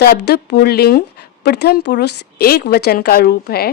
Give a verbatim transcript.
तब्द pulling प्रथम पुरुष एक वचन का रूप है।